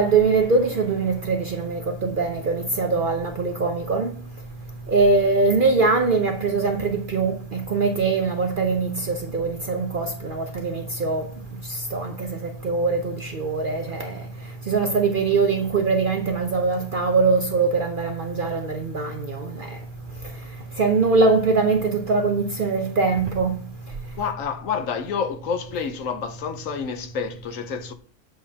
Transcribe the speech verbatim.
Nel duemiladodici o duemilatredici, non mi ricordo bene, che ho iniziato al Napoli Comic Con, e negli anni mi ha preso sempre di più, e come te, una volta che inizio, se devo iniziare un cosplay, una volta che inizio ci sto anche sei sette ore, dodici ore, cioè ci sono stati periodi in cui praticamente mi alzavo dal tavolo solo per andare a mangiare o andare in bagno, eh, si annulla completamente tutta la cognizione del tempo. Ma, ah, guarda, io cosplay sono abbastanza inesperto, cioè nel senso